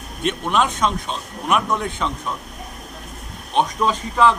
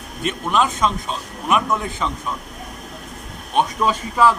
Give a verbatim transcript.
যে ওনার সাংসদ, ওনার দলের সাংসদ অষ্টআশিটা